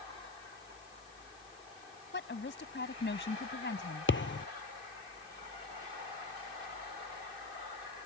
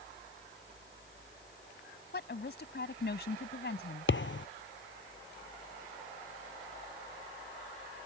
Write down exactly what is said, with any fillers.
What aristocratic notion could prevent him?